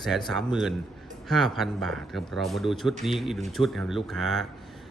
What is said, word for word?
แสนสามหมื่นห้าพันบาทครับเรามาดูชุดนี้อีกหนึ่งชุดครับลูกค้า